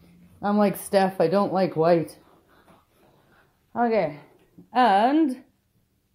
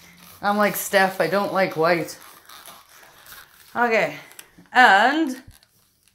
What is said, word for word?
I'm like Steph, I don't like white. Okay, and